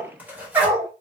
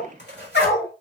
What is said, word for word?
(no speech)